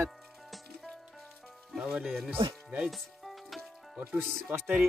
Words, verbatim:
बाबाले हेर्नुस् गाइज कटुस कसरी